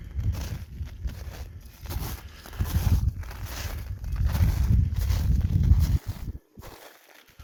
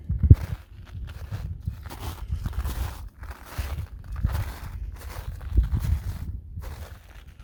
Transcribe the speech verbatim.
(no speech)